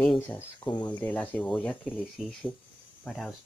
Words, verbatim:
como el de la cebolla que les hice para